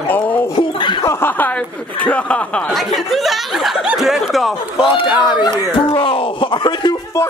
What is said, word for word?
Oh my god! I can't do that! Get the fuck out of here! Bro, are you fucking